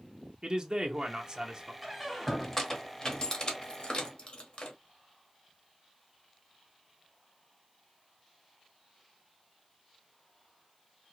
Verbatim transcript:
It is they who are not satisfied.